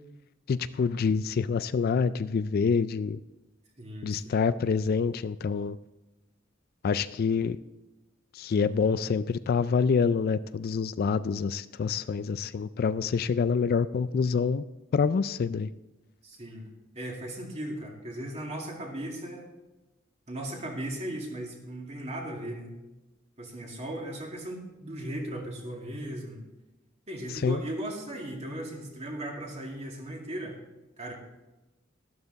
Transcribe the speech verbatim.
de tipo, de se relacionar, de viver, de, Sim, de sim. estar presente. Então, acho que, que é bom sempre estar avaliando, né, todos os lados, as situações, assim, para você chegar na melhor conclusão para você daí. Sim. É, faz sentido, cara. Porque às vezes na nossa cabeça, a nossa cabeça é isso, mas tipo, não tem nada a ver, né? Tipo assim, é só, é só questão do jeito da pessoa mesmo. Tem gente que go- Sim, eu gosto de sair, então assim, se tiver lugar para sair a semana inteira, cara,